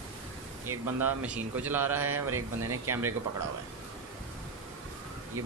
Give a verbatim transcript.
एक बंदा मशीन को चला रहा है और एक बंदे ने कैमरे को पकड़ा हुआ है।